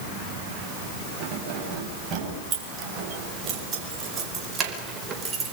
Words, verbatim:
(no speech)